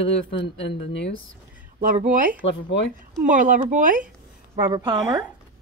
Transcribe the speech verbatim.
In, in the news. Loverboy. Loverboy. More Loverboy. Robert Palmer.